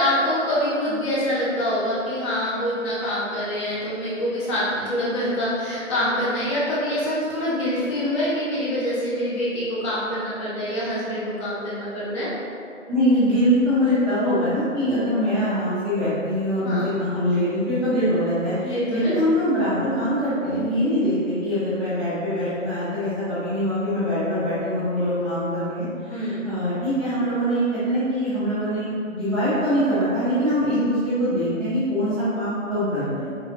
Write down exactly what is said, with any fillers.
आपको कभी खुद भी ऐसा लगता होगा कि हाँ, वो इतना काम कर रहे हैं तो मेरे को भी साथ में थोड़ा घर का काम करना है, या कभी ऐसा थोड़ा गिल्ट फील हुआ है कि मेरी वजह से मेरी बेटी को काम करना पड़ रहा है या हस्बैंड को काम करना पड़ रहा है? नहीं, नहीं, गिल्ट तो मुझे तब होगा ना कि अगर मैं आराम से बैठी हुई हूँ और हाँ, मुझे काम ले रही हूँ, फिर तो गिल्ट हो जाता है। ये तो है। लेकिन हम लोग बराबर काम करते हैं, ये नहीं देखते कि अगर मैं बेड पे बैठी हूँ, आज तक ऐसा कभी नहीं हुआ कि मैं बेड पर बैठी हूँ और वो लोग काम कर रहे हैं। हुँ, अ, ठीक है, हम लोगों ने ये कहते हैं ना कि हम लोगों ने डिवाइड तो नहीं कर रखा, लेकिन हम एक-दूसरे को देखते हैं कि कौन-सा काम कब करना है।